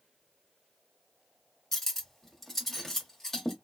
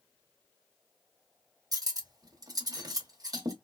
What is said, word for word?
(no speech)